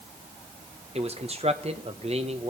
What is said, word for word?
It was constructed of gleaming